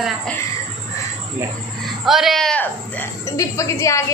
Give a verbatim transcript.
और दीपक जी आगे